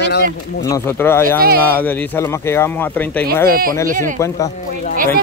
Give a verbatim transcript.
Nosotros allá en la Delicia lo más que llegamos a treinta y nueve, ponerle cincuenta.